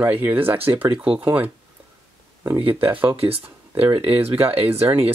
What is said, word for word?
right here. This is actually a pretty cool coin. Let me get that focused. There it is. We got a Xerneas